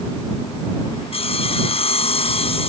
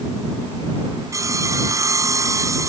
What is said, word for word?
(no speech)